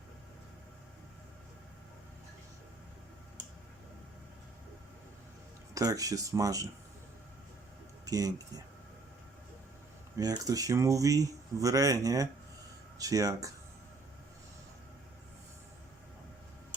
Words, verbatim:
Tak się smaży. Pięknie. Jak to się mówi? Wre, nie? Czy jak?